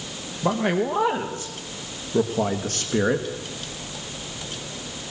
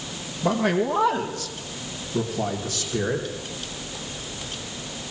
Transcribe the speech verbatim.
"But I was," replied the spirit.